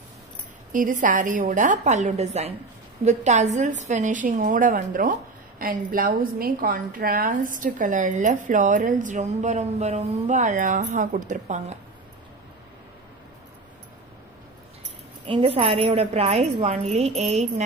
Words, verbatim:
இது சாரியோட பல்லு டிசைன் வித் டசல்ஸ் ஃபினிஷிங்கோட வந்துரும். அண்ட் பிளவுஸ்மே கான்ட்ராஸ்ட் கலர்ல ஃப்ளாரல்ஸ் ரொம்ப ரொம்ப ரொம்ப அழகா கொடுத்துருப்பாங்க. இந்த சாரியோட பிரைஸ் ஒன்லி எயிட்